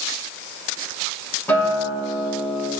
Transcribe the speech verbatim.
(no speech)